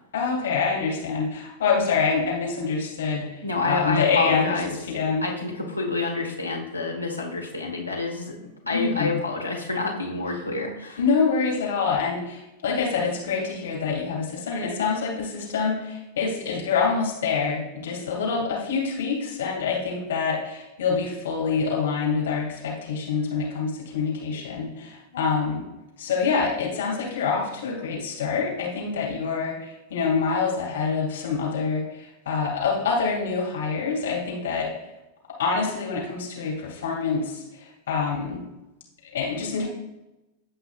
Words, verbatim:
Okay, I understand. Oh, I'm sorry, I I misunderstood, No, I um, I the AM to six apologize. PM. I can completely understand the misunderstanding that is I I Mhm. apologize for not being more clear. No worries at all, and like I said, it's great to hear that you have a system, and it sounds like the system is is you're almost there. Just a little a few tweaks, and I think that you'll be fully aligned with our expectations when it comes to communication. Um, so yeah, it sounds like you're off to a great start. I think that you're, you know, miles ahead of some other uh, of other new hires. I think that honestly, when it comes to a performance, um, and just in